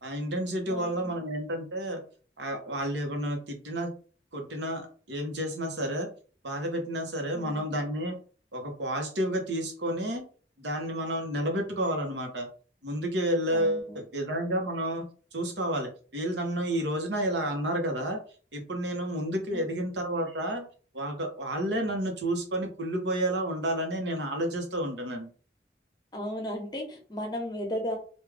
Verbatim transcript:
ఆ ఇంటెన్సిటీ వల్ల ఓకే. మనం ఏంటంటే ఆహ్, వాళ్ళేమన్నా తిట్టినా, కొట్టినా, ఏం చేసినా సరే, బాధ పెట్టినా సరే, హ్మ్. మనం దాన్ని ఒక పాజిటివ్‌గా తీసుకొని, దాన్ని మనం నిలబెట్టుకోవాలనమాట. ముందుకి వెళ్ళే అవును. విధంగా మనం చూసుకోవాలి. వీళ్ళు నన్ను ఈ రోజున ఇలా అన్నారు కదా! ఇప్పుడు నేను ముందుకు హ్మ్. ఎదిగిన తర్వాత వాళ్ళక వాళ్ళే నన్ను చూసుకొని కుళ్ళిపోయేలా ఉండాలని నేను ఆలోచిస్తూ ఉంటానండి. అవును. అంటే మనం ఎదగాలి.